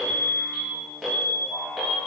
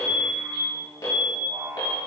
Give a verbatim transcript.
(no speech)